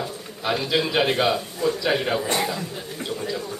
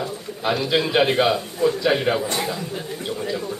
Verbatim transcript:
안전자리가 꽃자리라고 합니다. 조금 전부터.